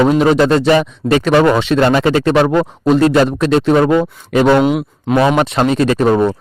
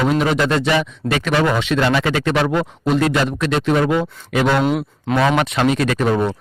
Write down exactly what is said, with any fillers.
রবীন্দ্র জাদেজা দেখতে পারবো, হর্ষিত রানাকে দেখতে পারবো, কুলদীপ যাদবকে দেখতে পারবো এবং মোহাম্মদ শামিকে দেখতে পারবো।